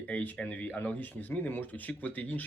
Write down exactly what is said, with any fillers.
ейч ен ві. Аналогічні зміни можуть очікувати інші